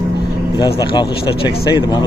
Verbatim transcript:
Biraz da kalkışta çekseydim onu